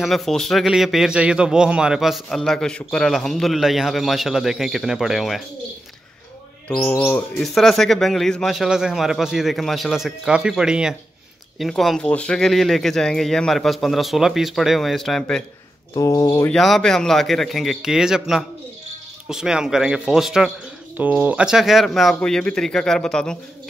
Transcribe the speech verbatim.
हमें फोस्टर के लिए पेड़ चाहिए तो वो हमारे पास अल्लाह का शुक्र अल्हम्दुलिल्लाह यहाँ पे माशाल्लाह देखें कितने पड़े हुए हैं। तो इस तरह से कि बेंगलीज़ माशाल्लाह से हमारे पास ये देखें माशाल्लाह से काफ़ी पड़ी हैं। इनको हम फोस्टर के लिए लेके जाएंगे। ये हमारे पास पंद्रह सोलह पीस पड़े हुए हैं इस टाइम पे। तो यहाँ पे हम ला के रखेंगे केज अपना, उसमें हम करेंगे फोस्टर। तो अच्छा खैर मैं आपको ये भी तरीक़ाकार बता दूं